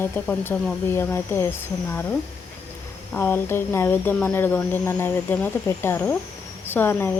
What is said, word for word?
అయితే కొంచెం బియ్యం అయితే వేస్తున్నారు. ఆల్రెడీ నైవేద్యం అనేది వండిన నైవేద్యం అయితే పెట్టారు. సో ఆ నైవేద్యం